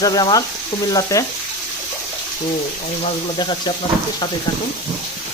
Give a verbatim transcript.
যাবে আমার কুমিল্লাতে। তো আমি মাছগুলো দেখাচ্ছি আপনাদেরকে, সাথে থাকুন।